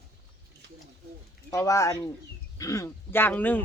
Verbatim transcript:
เพราะว่าอัน อย่างหนึ่ง